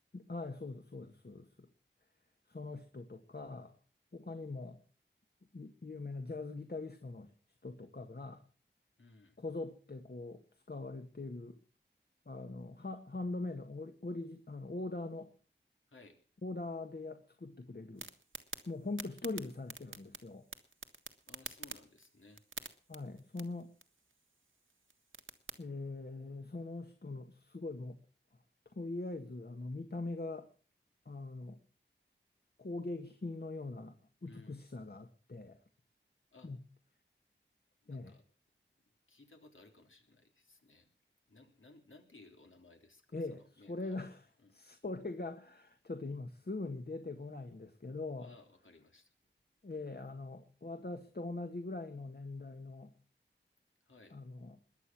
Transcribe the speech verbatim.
はい、そうです、そうです、そうです。その人とか、他にも有名なジャズギタリストの人とかがうん。こぞってこう使われているあのハ、ハンドメイドオリ、オリジ、あのオーダーのはい。オーダーでや作ってくれる、もう本当一人でされてるんですよ。ああ、そうなんですね。はい、その、えーその人のすごいもうとりあえずあの見た目があの工芸品のような美うん。しさがあって、あ、もう、なんかえ聞いたことあるかもしれないですね。なん、なん、なんていうお名前ですか、そのーえーそれが メーカーの。うん。それがちょっと今すぐに出てこないんですけど、ああ、わかりましえーあの私と同じぐらいの年代の、た。はい。あの